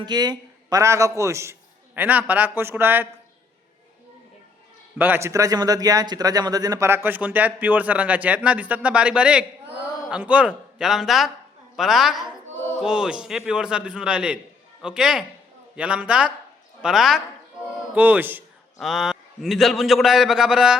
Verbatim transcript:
की परागकोश आहे ना. परागकोश कुठं आहेत बघा. चित्राची मदत घ्या. चित्राच्या मदतीने परागकोश कोणते आहेत? पिवळसर रंगाचे आहेत ना. दिसतात ना बारीक बारीक अंकुर, त्याला म्हणतात परागकोश. हे पिवळसर दिसून राहिलेत. ओके, याला म्हणतात परागकोश. निदलपुंज कुठं आहे बघा बरं.